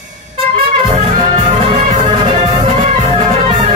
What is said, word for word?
(no speech)